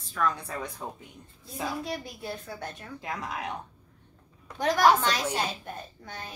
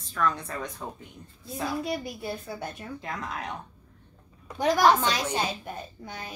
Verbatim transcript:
strong as I was hoping. Do you so. think it'd be good for a bedroom? Down the aisle. What about Possibly. my side bed? My